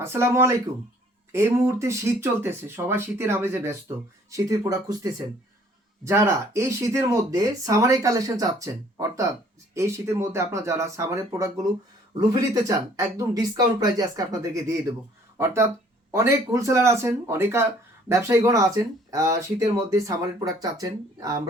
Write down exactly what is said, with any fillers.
আসসালামু আলাইকুম। এই মুহূর্তে শীত চলতেছে, সবাই শীতের আমেজে ব্যস্ত, শীতের প্রোডাক্ট খুঁজতেছেন। যারা এই শীতের মধ্যে সামারি কালেকশন চাচ্ছেন, অর্থাৎ এই শীতের মধ্যে আপনারা যারা সামারের প্রোডাক্টগুলো লুফে নিতে চান, একদম ডিসকাউন্ট প্রাইসে আজকে আপনাদেরকে দিয়ে দেবো। অর্থাৎ অনেক হোলসেলার আছেন, অনেক ব্যবসায়ীগণ আছেন, শীতের মধ্যে সামারের প্রোডাক্ট চাচ্ছেন, আমরা